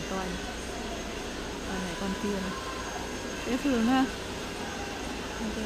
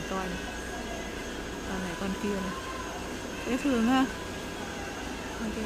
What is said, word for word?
Coi này. Con này con kia này. Dễ thương ha.